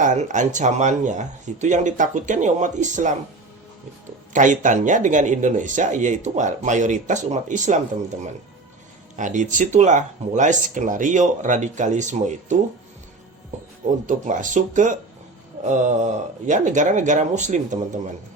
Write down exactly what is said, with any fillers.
ancamannya itu yang ditakutkan ya umat Islam. Itu. Kaitannya dengan Indonesia yaitu mayoritas umat Islam, teman-teman. Nah, disitulah mulai skenario radikalisme itu untuk masuk ke uh, ya negara-negara Muslim, teman-teman.